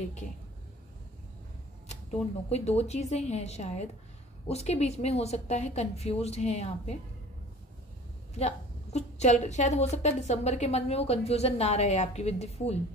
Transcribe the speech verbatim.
लेके, don't know, कोई दो चीज़ें हैं शायद, उसके बीच में हो सकता है कंफ्यूज्ड है यहाँ पे, या कुछ चल, शायद हो सकता है दिसंबर के मंथ में वो कंफ्यूजन ना रहे आपकी विद द फूल।